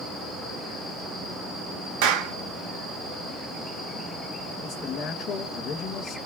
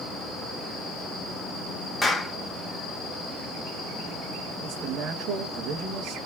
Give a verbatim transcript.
It's the natural, original